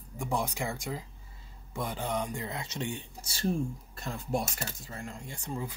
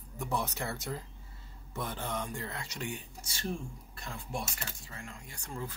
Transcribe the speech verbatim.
the boss character, but um, there are actually two kind of boss characters right now. He has some room